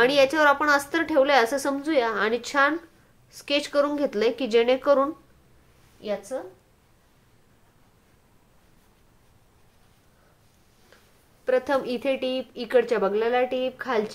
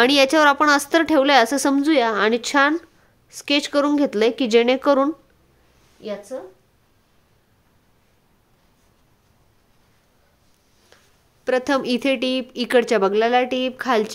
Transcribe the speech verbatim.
आणि याच्यावर आपण अस्तर ठेवलंय असं समजूया आणि छान स्केच करून घेतलंय की जेणेकरून याचं प्रथम इथे टीप, इकडच्या बगलाला टीप, खालची